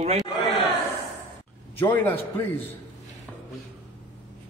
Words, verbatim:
Join us. Join us, please.